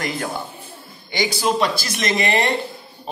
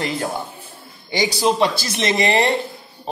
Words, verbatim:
सही जवाब। एक सौ पच्चीस लेंगे